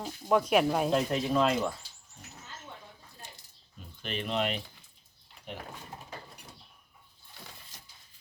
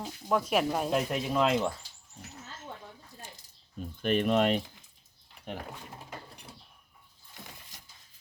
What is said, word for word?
บ่เขียนไว้ใส่ใส่จังน้อยบ่ใส่จังน้อยใส่ละ